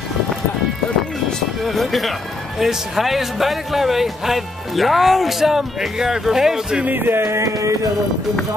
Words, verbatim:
Ja. Is, hij is er bijna klaar mee. Hij ja, langzaam ik heeft hij niet de hele